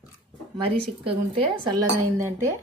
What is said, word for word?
మరీ చిక్కగా ఉంటే చల్లగా అయిందంటే